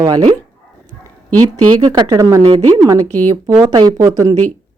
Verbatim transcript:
ఈ తీగ కట్టడం అనేది మనకి పూత అయిపోతుంది